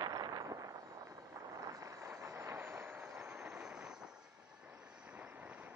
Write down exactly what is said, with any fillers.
(no speech)